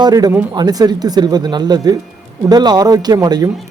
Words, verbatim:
எல்லாரிடமும் அனுசரித்து செல்வது நல்லது. உடல் ஆரோக்கியமடையும்.